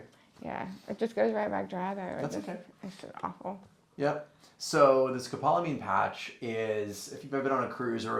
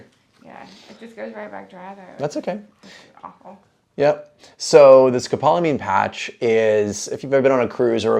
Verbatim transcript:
Yeah, it just goes right back dry there. That's okay. It's awful. Yep. So the scopolamine patch is, if you've ever been on a cruise or